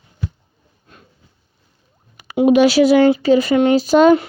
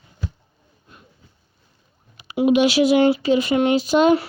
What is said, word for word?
Uda się zająć pierwsze miejsce?